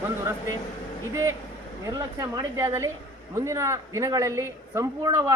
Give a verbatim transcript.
ಒಂದು ರಸ್ತೆ ಇದೇ ನಿರ್ಲಕ್ಷ್ಯ ಮಾಡಿದ್ದೇ ಆದಲ್ಲಿ ಮುಂದಿನ ದಿನಗಳಲ್ಲಿ ಸಂಪೂರ್ಣವಾಗಿ